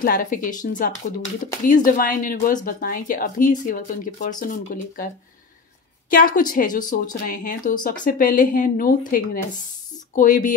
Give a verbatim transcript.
Clarifications आपको दूंगी। तो प्लीज़ डिवाइन यूनिवर्स बताएं कि अभी इसी वक्त उनके पर्सन उनको लेकर क्या कुछ है जो सोच रहे हैं। तो सबसे पहले है नो थिंगनेस, कोई भी